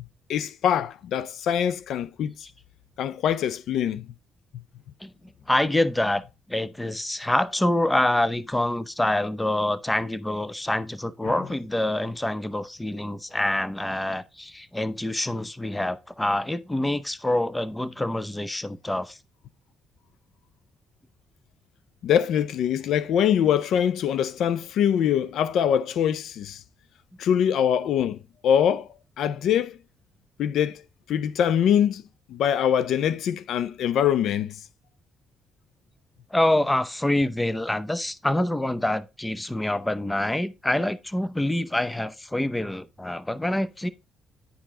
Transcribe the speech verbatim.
a spark that science can quit can quite explain. I get that. It is hard to uh, reconcile the tangible scientific work with the intangible feelings and uh, intuitions we have. Uh, it makes for a good conversation tough. Definitely, it's like when you are trying to understand free will after our choices truly our own, or are they predet- predetermined by our genetic and environment? Oh, uh, free will. And that's another one that keeps me up at night. I like to believe I have free will, uh, but when I think